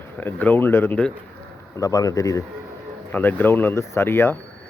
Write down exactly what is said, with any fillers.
கிரவுண்ட்லேருந்து அந்த பாருங்கள் தெரியுது, அந்த கிரவுண்ட்லேருந்து சரியாக